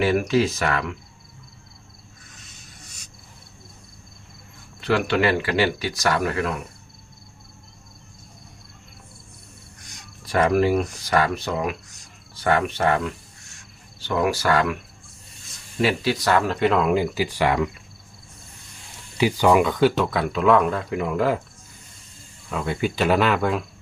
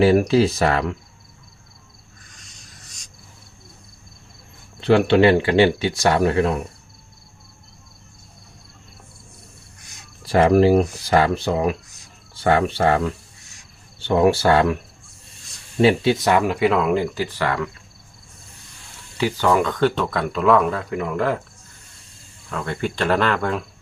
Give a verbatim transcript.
เน้นที่สามส่วนตัวเน้นก็เน้นติดสามนะพี่น้องสามหนึ่งสามสองสามสามสองสามเน้นติดสามนะพี่น้องเน้นติดสามติดสองก็คือตัวกันตัวร่องได้พี่น้องได้เอาไปพิจารณาเบิ่ง